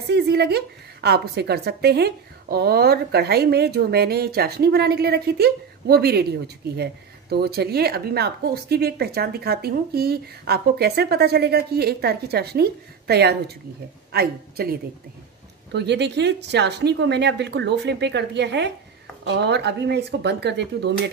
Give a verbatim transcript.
ऐसे इजी लगे आप उसे कर सकते हैं। और कढ़ाई में जो मैंने चाशनी बनाने के लिए रखी थी वो भी रेडी हो चुकी है। तो चलिए अभी मैं आपको उसकी भी एक पहचान दिखाती हूँ कि आपको कैसे पता चलेगा कि ये एक तार की चाशनी तैयार हो चुकी है। आइए चलिए देखते हैं। तो ये देखिए चाशनी को मैंने अब बिल्कुल लो फ्लेम पे कर दिया है और अभी मैं इसको बंद कर देती हूँ दो मिनट